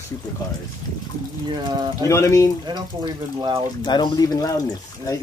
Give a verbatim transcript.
supercars. Yeah. You know I, what I mean? I don't believe in loudness. I don't believe in loudness. I,